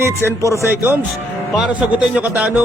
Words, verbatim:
minutes and four seconds para sagutin yung katanungan.